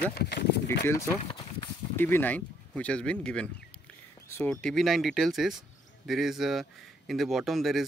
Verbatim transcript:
the details of T B nine which has been given. So T B nine details is, there is uh, in the bottom there is